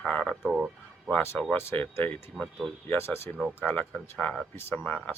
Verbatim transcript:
ภาระโตวาสวะเสเตอิทิมันโตยัสสิโนกาลคัญชาอภิสมาอ